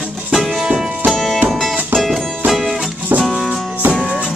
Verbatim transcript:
(no speech)